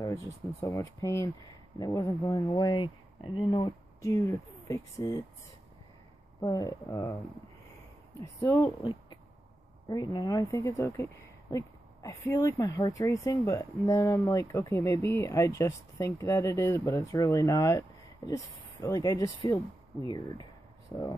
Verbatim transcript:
I was just in so much pain, and it wasn't going away. I didn't know what to do to fix it, but, um, I still, like, right now, I think it's okay. Like, I feel like my heart's racing, but then I'm like, okay, maybe I just think that it is, but it's really not. I just, like, I just feel weird, so...